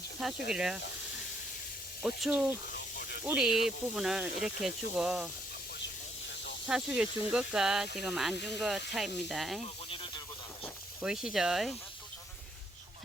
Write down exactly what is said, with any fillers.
사주기를 고추 뿌리 부분을 이렇게 주고 사주기 준 것과 지금 안 준 것 차이입니다. 보이시죠?